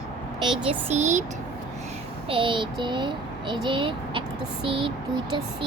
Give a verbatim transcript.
এই যে সিট, এই যে এই যে একটা সিট, দুইটা সিট।